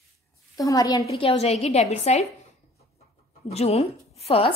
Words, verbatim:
तो हमारी एंट्री क्या हो जाएगी, डेबिट साइड जून फर्स्ट